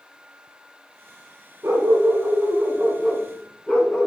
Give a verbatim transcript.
(no speech)